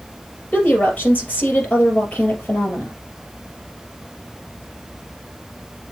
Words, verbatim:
Do the eruptions succeeded other volcanic phenomena?